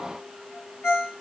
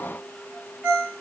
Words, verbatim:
(no speech)